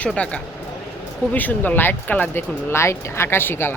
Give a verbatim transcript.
একশো টাকা। খুবই সুন্দর লাইট কালার, দেখুন লাইট আকাশি কালার।